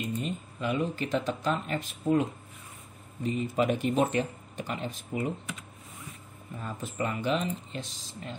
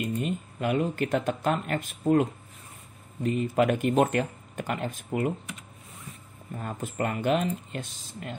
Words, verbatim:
ini, lalu kita tekan F sepuluh di pada keyboard ya, tekan F sepuluh, menghapus pelanggan, yes ya,